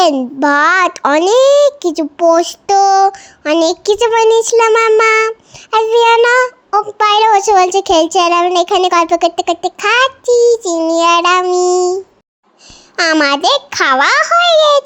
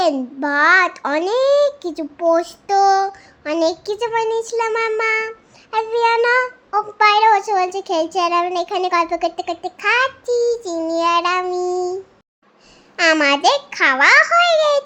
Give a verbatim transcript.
ভাত, অনেক কিছু, পোস্ত, অনেক কিছু বানিয়েছিলাম মামা। আর রিয়ানা ও বাইরে বসে বলছে খেলছে, আর আমি এখানে গল্প করতে করতে খাচ্ছি চিনি আর আমি। আমাদের খাওয়া হয়ে গেছে।